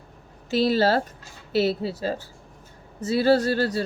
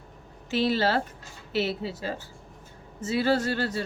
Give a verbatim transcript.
तीन लाख एक हजार, ज़ीरो ज़ीरो ज़ीरो